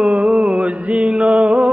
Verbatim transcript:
जीना